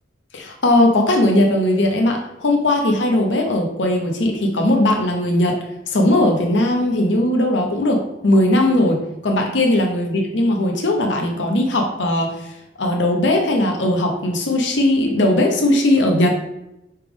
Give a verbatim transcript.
Ờ, có cả người Nhật và người Việt em ạ. Hôm qua thì hai đầu bếp ở quầy của chị thì có một bạn là người Nhật, sống ở Việt Nam hình như đâu đó cũng được mười năm rồi. Còn bạn kia thì là người Việt, nhưng mà hồi trước là bạn ấy có đi học ờ, ờ, đầu bếp hay là ở học sushi, đầu bếp sushi ở Nhật.